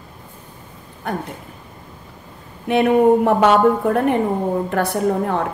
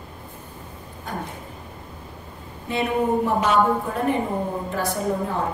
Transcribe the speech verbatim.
అంతే. నేను మా బాబు కూడా నేను డ్రెస్సర్లోనే ఆర్గనైజ్